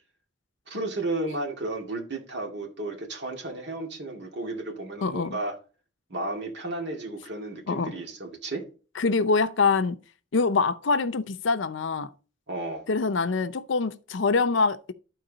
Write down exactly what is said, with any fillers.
푸르스름한 그런 물빛하고 또 이렇게 천천히 헤엄치는 물고기들을 어, 보면은 어, 뭔가 마음이 편안해지고 그러는 어, 어. 느낌들이 있어, 그치? 그리고 약간 요 뭐 아쿠아리움 좀 비싸잖아. 어, 그래서 나는 조금 저렴한